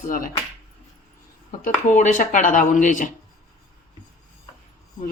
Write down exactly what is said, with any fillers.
झालाय. फक्त थोड्याशा कडा दाबून घ्यायच्या.